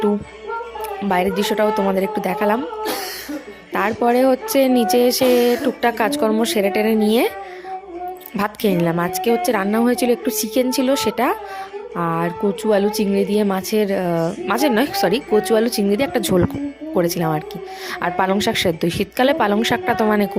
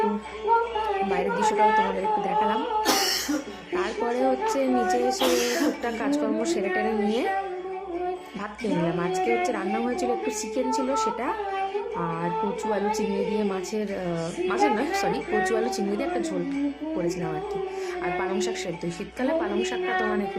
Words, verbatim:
একটু বাইরের দৃশ্যটাও তোমাদের একটু দেখালাম। তারপরে হচ্ছে নিচে এসে টুকটাক কাজকর্ম সেরে টেরে নিয়ে ভাত খেয়ে নিলাম। আজকে হচ্ছে রান্না হয়েছিল একটু চিকেন ছিল সেটা, আর কচু আলু চিংড়ি দিয়ে মাছের মাছের নয় সরি কচু আলু চিংড়ি দিয়ে একটা ঝোল করেছিলাম আর কি, আর পালং শাক সেদ্ধ। শীতকালে পালং শাকটা তো মানে